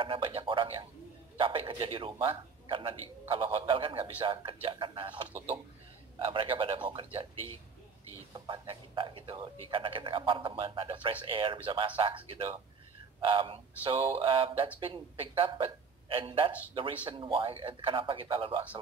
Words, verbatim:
karena banyak orang yang capek kerja di rumah, karena di kalau hotel kan nggak bisa kerja karena tertutup, uh, mereka pada mau kerja di di tempatnya kita gitu, di karena kita apartemen ada fresh air, bisa masak gitu. Um, so uh, that's been picked up, but and that's the reason why. Kenapa kita lalu akselerasi